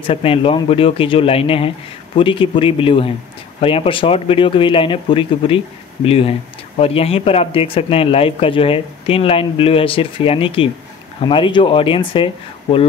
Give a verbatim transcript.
देख सकते हैं लॉन्ग वीडियो की जो लाइनें हैं पूरी की पूरी ब्लू हैं और यहाँ पर शॉर्ट वीडियो की भी लाइनें पूरी की पूरी ब्लू हैं। और यहीं पर आप देख सकते हैं लाइव का जो है तीन लाइन ब्लू है सिर्फ, यानी कि हमारी जो ऑडियंस है वो